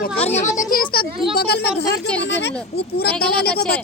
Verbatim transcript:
और यहाँ देखिए इसका बगल में घर जो बना है वो पूरा दवा लेके